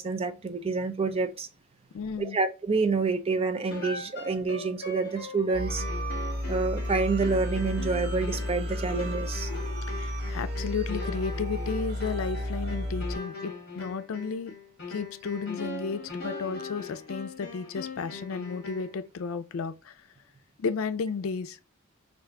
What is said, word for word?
lessons, activities, and projects which Mm. have to be innovative and engage, engaging so that the students uh, find the learning enjoyable despite the challenges. Absolutely, creativity is a lifeline in teaching. It not only keeps students engaged but also sustains the teacher's passion and motivated throughout long, demanding days.